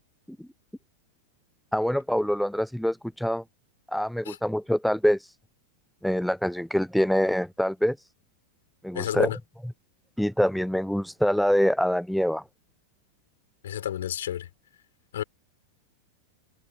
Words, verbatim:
Ah, bueno, Pablo Londra sí lo he escuchado. Ah, me gusta mucho Tal vez. Eh, la canción que él tiene, Tal vez, me Esa gusta. también, Y también me gusta la de Adán y Eva. esa también es chévere.